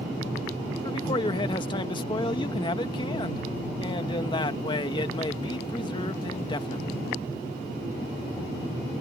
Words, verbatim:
But before your head has time to spoil, you can have it canned. And in that way, it may be preserved indefinitely.